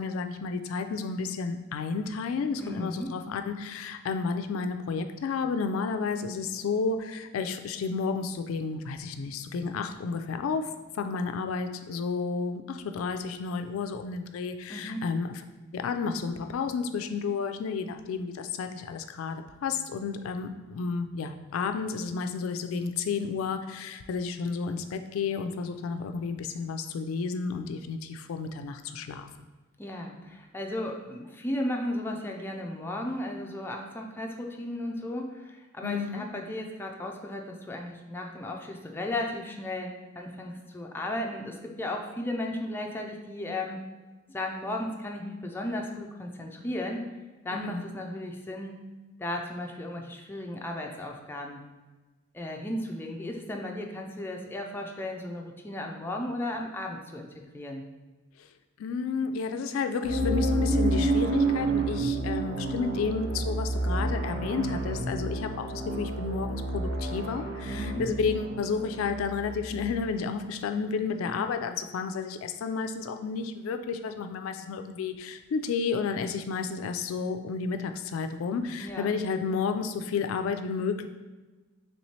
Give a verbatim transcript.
mir, sage ich mal, die Zeiten so ein bisschen einteilen. Es kommt mhm. immer so drauf an, ähm, wann ich meine Projekte habe. Normalerweise ist es so, äh, ich stehe morgens so gegen, weiß ich nicht, so gegen acht ungefähr auf, fange meine Arbeit so acht Uhr dreißig, neun Uhr so um den Dreh, mhm. ähm, an, mache so ein paar Pausen zwischendurch, ne, je nachdem, wie das zeitlich alles gerade passt. Und ähm, ja, abends ist es meistens so, dass ich so gegen zehn Uhr, dass ich schon so ins Bett gehe und versuche dann auch irgendwie ein bisschen was zu lesen und definitiv vor Mitternacht zu schlafen. Ja, also viele machen sowas ja gerne morgen, also so Achtsamkeitsroutinen und so. Aber ich habe bei dir jetzt gerade rausgehört, dass du eigentlich nach dem Aufstehen relativ schnell anfängst zu arbeiten. Und es gibt ja auch viele Menschen gleichzeitig, die ähm, sagen, morgens kann ich mich besonders gut konzentrieren, dann macht es natürlich Sinn, da zum Beispiel irgendwelche schwierigen Arbeitsaufgaben äh, hinzulegen. Wie ist es denn bei dir? Kannst du dir das eher vorstellen, so eine Routine am Morgen oder am Abend zu integrieren? Ja, das ist halt wirklich für mich so ein bisschen die Schwierigkeit und ich ähm, stimme dem zu, was du gerade erwähnt hattest. Also ich habe auch das Gefühl, ich bin morgens produktiver. Deswegen versuche ich halt dann relativ schnell, wenn ich aufgestanden bin, mit der Arbeit anzufangen. Das heißt, ich esse dann meistens auch nicht wirklich was, mache mir meistens nur irgendwie einen Tee und dann esse ich meistens erst so um die Mittagszeit rum, ja. damit ich halt morgens so viel Arbeit wie möglich